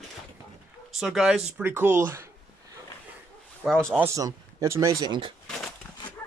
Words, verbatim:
So guys, it's pretty cool. Wow, it's awesome. It's amazing.